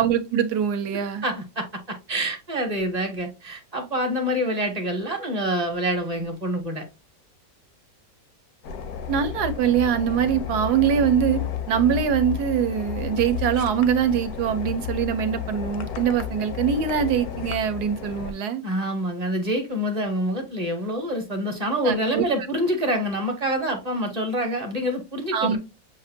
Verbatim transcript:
அவங்களுக்கு குடுத்துருவோம் இல்லையா? அதேதாங்க. அப்ப அந்த மாரி விளையாட்டுகள்லாம் நாங்க விளையாடுவோம் எங்க பொண்ணு கூட. நல்லா இருக்கும் இல்லையா? அந்த மாரி இப்ப அவங்களே வந்து நம்மளே வந்து ஜெயிச்சாலும் அவங்க தான் ஜெயிச்சோம் அப்படின்னு சொல்லி நம்ம என்ன பண்ணுவோம்? சின்ன பசங்களுக்கு நீங்க தான் ஜெயிச்சீங்க அப்படின்னு சொல்லுவோம்ல. ஆமாங்க. அந்த ஜெயிக்கும்போது அவங்க முகத்துல எவ்வளோ ஒரு சந்தோஷம். ஆனா ஒரு நிலைமையில சந்தோஷம். புரிஞ்சுக்கிறாங்க. நமக்காக தான் அப்பா, அம்மா சொல்றாங்க அப்படிங்கிறது ஆமா. புரிஞ்சுக்கணும்.